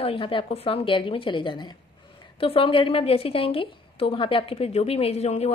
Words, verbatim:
और यहाँ पे आपको फ्रॉम गैलरी में चले जाना है। तो फ्रॉम गैलरी में आप जैसे ही जाएंगे तो वहाँ पे आपके फिर जो भी इमेजेस होंगे वो